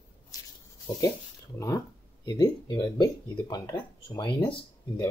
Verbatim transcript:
Okay, so நான் இது divide by இது பண்ணுறேன். ஸோ மைனஸ் இந்த